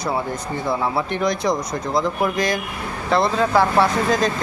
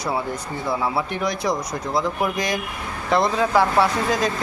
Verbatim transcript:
আমাদের স্ক্রিনে দেওয়া নাম্বারটি রয়েছে, অবশ্যই যোগাযোগ করবেন। তা বন্ধুরা তার পাশে যে দেখতে